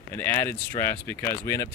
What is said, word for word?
an added stress because we end up